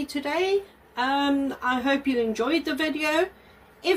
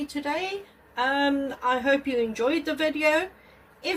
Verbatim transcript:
today. um I hope you enjoyed the video. If